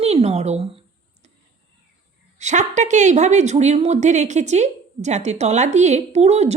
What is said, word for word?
নরম। শাকটাকে এইভাবে ঝুড়ির মধ্যে রেখেছি যাতে তলা দিয়ে পুরো